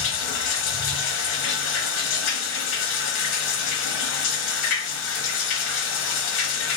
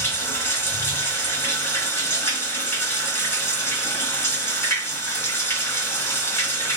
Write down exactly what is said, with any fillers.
(no speech)